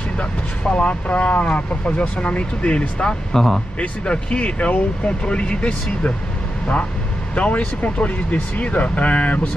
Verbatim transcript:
te falar pra, pra fazer o acionamento deles, tá? Uhum. Esse daqui é o controle de descida, tá? Então esse controle de descida, é, você